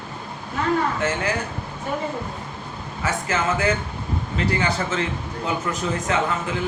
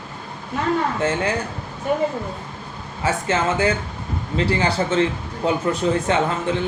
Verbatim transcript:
তাই না? আজকে আমাদের মিটিং আশা করি ফলপ্রসূ হয়েছে, আলহামদুলিল্লাহ।